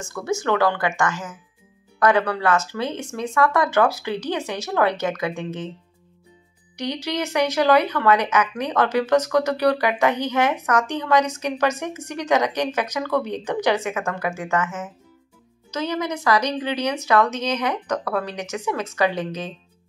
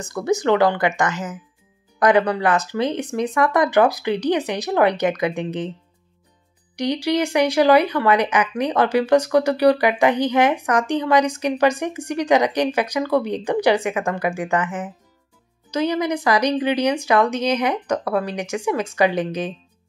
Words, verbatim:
को भी slow down करता है। और अब हम लास्ट में इसमें सात आठ drops tea tree essential oil add कर देंगे। टी ट्री एसेंशियल ऑयल हमारे एक्ने और पिंपल्स को तो क्योर करता ही है, साथ ही हमारी स्किन पर से किसी भी तरह के इन्फेक्शन को भी एकदम जड़ से खत्म कर देता है। तो ये मैंने सारे इंग्रेडिएंट्स डाल दिए हैं, तो अब हम इन्हें अच्छे से मिक्स कर लेंगे।